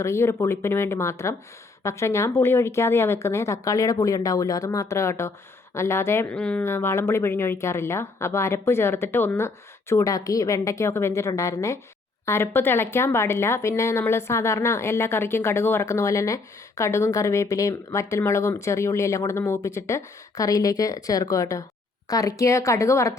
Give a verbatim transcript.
ചെറിയൊരു പുളിപ്പിന് വേണ്ടി മാത്രം. പക്ഷെ ഞാൻ പുളി ഒഴിക്കാതെയാണ് വെക്കുന്നത്. തക്കാളിയുടെ പുളി ഉണ്ടാവുമല്ലോ, അത് മാത്രമേ കേട്ടോ, അല്ലാതെ വാളംപുളി പിഴിഞ്ഞൊഴിക്കാറില്ല. അപ്പോൾ അരപ്പ് ചേർത്തിട്ട് ഒന്ന് ചൂടാക്കി. വെണ്ടയ്ക്കൊക്കെ വെന്തിട്ടുണ്ടായിരുന്നേ. അരപ്പ് തിളയ്ക്കാൻ പാടില്ല. പിന്നെ നമ്മൾ സാധാരണ എല്ലാ കറിക്കും കടുക് വറക്കുന്ന പോലെ തന്നെ കടുകും കറിവേപ്പിലയും വറ്റൽമുളകും ചെറിയുള്ളി എല്ലാം കൊണ്ടൊന്ന് മൂപ്പിച്ചിട്ട് കറിയിലേക്ക് ചേർക്കുക കേട്ടോ. കറിക്ക് കടുക് വറുത്ത്